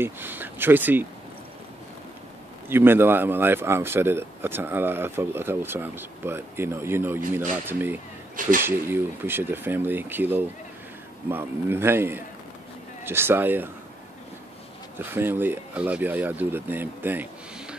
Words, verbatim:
Tracy, you meant a lot in my life. I've said it a, time, a, couple, a couple of times, but you know, you know, you mean a lot to me. Appreciate you. Appreciate the family. Kilo, my man, Josiah, the family. I love y'all. Y'all do the damn thing.